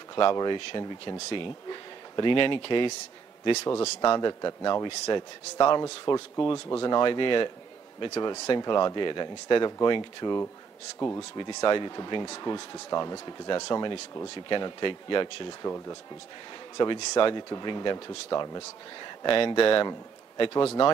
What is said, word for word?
collaboration we can see. But in any case, this was a standard that now we set. STARMS for schools was an idea, it's a simple idea, that instead of going to schools, we decided to bring schools to STARMS because there are so many schools, you cannot take lectures to all those schools. So we decided to bring them to STARMS. And um, it was nice.